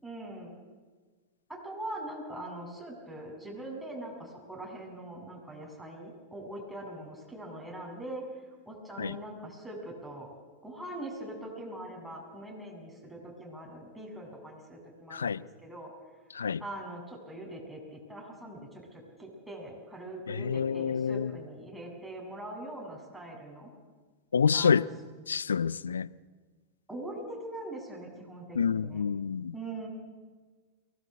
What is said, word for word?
うん。あとはなんかあのスープ、自分でなんかそこら辺のなんか野菜を置いてあるもの好きなのを選んで、お茶はい。になんかスープとご飯にする時もあれば、米麺にする時もあるビーフンとかにする時もあるんではい。すけど、はい。あのちょっと茹でてって言ったら、ハサミでちょきちょき切って、軽くえ茹でてスープえ。に入れてもらうようなスタイルの、面白いあのすシステムですね。合理的なんですよね、基本的うん、うにね。ん。うん。